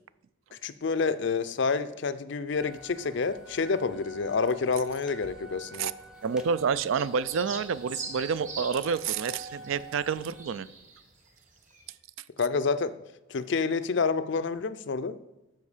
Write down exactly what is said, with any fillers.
küçük böyle e, sahil kenti gibi bir yere gideceksek eğer şey de yapabiliriz yani. Araba kiralamaya da gerek yok aslında. Ya motor anam Bali'den öyle. Bali'de araba yok burada. Hep, hep, hep herkes motor kullanıyor. Kanka zaten Türkiye ehliyetiyle araba kullanabiliyor musun orada?